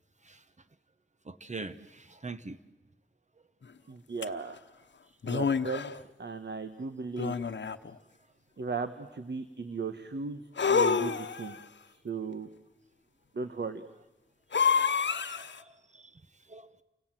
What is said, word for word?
for care. Thank you. Yeah, you're Blowing, correct. And I do blowing believe on an apple. if I happen to be in your shoes, I will do the same. So don't worry.